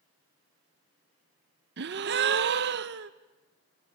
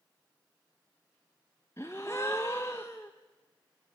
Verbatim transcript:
(no speech)